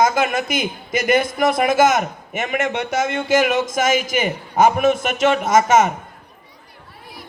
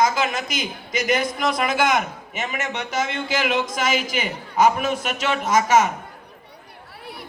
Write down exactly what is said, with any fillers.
આગળ નથી તે દેશનો શણગાર એમણે બતાવ્યું કે લોકશાહી છે આપણું સચોટ આકાર।